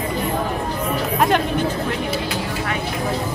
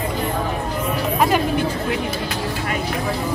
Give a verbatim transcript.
Hata mimi nichukueni video hai.